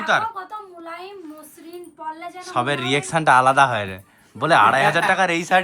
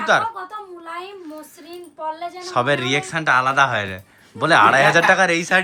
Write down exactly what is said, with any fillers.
কত মুলায়ম মসৃণ পরলে যেন সবের রিঅ্যাকশনটা আলাদা হয় রে বলে আড়াই হাজার টাকার এই শাড়ি